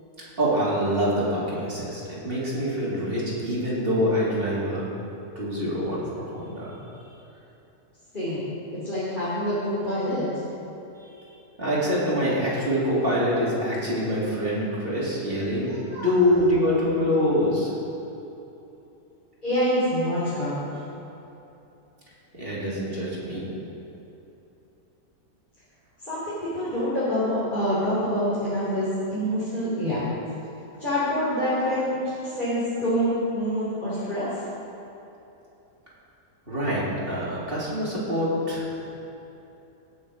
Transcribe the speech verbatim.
Oh, I love the bucket list. It makes me feel rich even though I drive a two oh one four Honda. Same. It's like having a co pilot. Uh, except my actual co-pilot is actually my friend Chris yelling, "Dude, you are too close." A I is not wrong. Yeah, it doesn't judge me. Something people don't talk about, uh, talk about enough is emotional A I. Chatbot that can sense tone, mood, or stress. Right. Uh, customer support